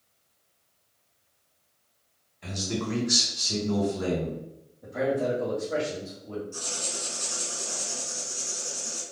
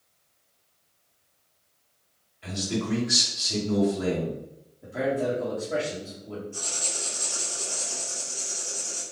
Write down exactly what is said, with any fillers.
Hence the Greeks signal flame. The parenthetical expressions would